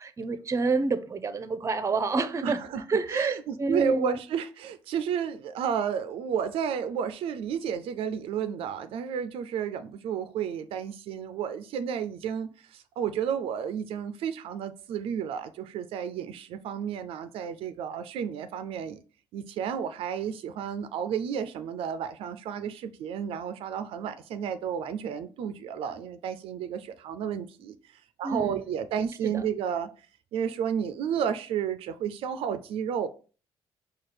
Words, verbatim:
因为真的不会掉得那么快，好不好？对，嗯。我是其实，呃，我在我是理解这个理论的，但是就是忍不住会担心。我现在已经我觉得我已经非常地自律了，就是在饮食方面呢，在这个睡眠方面。以前我还喜欢熬个夜什么的，晚上刷个视频，然后刷到很晚，现在都完全杜绝了，因为担心这个血糖的问题。然后嗯，也担心是的。这个因为说你饿是只会消耗肌肉。